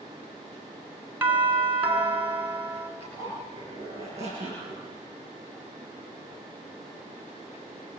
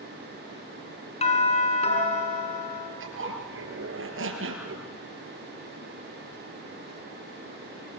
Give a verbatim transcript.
(no speech)